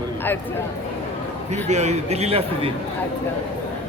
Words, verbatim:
अच्छा फिर दिल्लीला असते ती. अच्छा